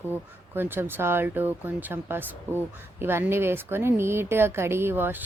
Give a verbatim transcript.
ఉప్పు, కొంచెం సాల్ట్, కొంచెం పసుపు ఇవన్నీ వేసుకొని నీట్గా కడిగి వాష్